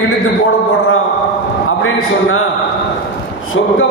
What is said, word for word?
இழுத்து போட போடுறான் அப்படின்னு சொன்னா சொர்க்க